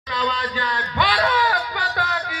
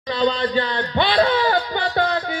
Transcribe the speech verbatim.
आवाज भारत माता की